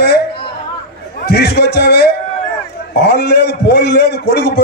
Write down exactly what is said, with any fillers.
తీసుకొచ్చావే ఆలు లేదు పోలు లేదు కొడుకు